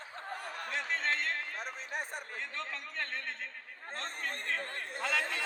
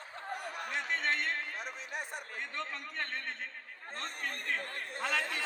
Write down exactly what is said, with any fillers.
लेते जाइए। ये दो पंक्तियां ले लीजिए, बहुत कीमती। हालांकि